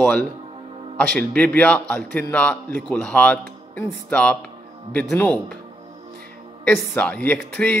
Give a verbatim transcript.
għax il-Bibja għaltinna li kulħadd instab bidnub. Issa jekk trid